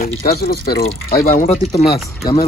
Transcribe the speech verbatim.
dedicárselos, pero ahí va, un ratito más. Ya me